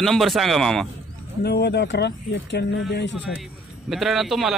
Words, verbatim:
Number सांगा मामा. नव्वद अकरा एक्क्याण्णव ब्याऐंशी साठ. मित्रांनो तुम्हाला